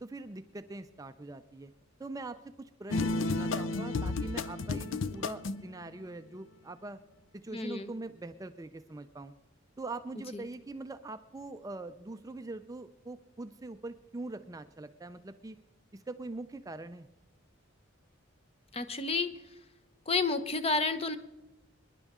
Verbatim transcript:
तो फिर दिक्कतें स्टार्ट हो जाती है। तो मैं आपसे कुछ प्रश्न पूछना चाहूँगा ताकि मैं आपका ये जो पूरा सिनेरियो है, जो आपका सिचुएशन है उसको हुँ। मैं बेहतर तरीके से समझ पाऊँ। तो आप मुझे जी। बताइए कि मतलब आपको अ, दूसरों की ज़रूरतों को खुद से ऊपर क्यों रखना अच्छा लगता है? मतलब कि इसका कोई मुख्य कारण है? एक्चुअली कोई मुख्य कारण तो